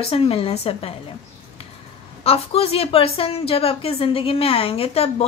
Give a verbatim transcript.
Person मिलने से पहले। ऑफ कोर्स ये पर्सन जब आपके ज़िंदगी में आएंगे तब